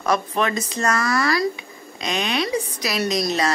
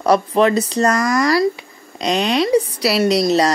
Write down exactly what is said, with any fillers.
upward slant and standing line.